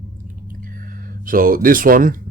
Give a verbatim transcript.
So this one